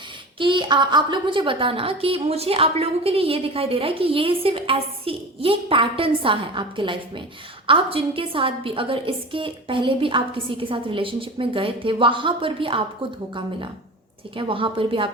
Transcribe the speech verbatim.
कि आ, आप लोग मुझे बताना कि मुझे आप लोगों के लिए ये दिखाई दे रहा है कि ये सिर्फ ऐसी, ये एक पैटर्न सा है आपके लाइफ में। आप जिनके साथ भी, अगर इसके पहले भी आप किसी के साथ रिलेशनशिप में गए थे, वहां पर भी आपको धोखा मिला, ठीक है, वहां पर भी आप